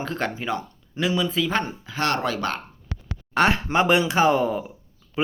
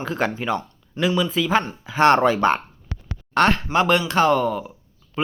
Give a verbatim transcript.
คือกันพี่น้อง หนึ่งหมื่นสี่พันห้าร้อย บาทอ่ะมาเบิ่งเข้า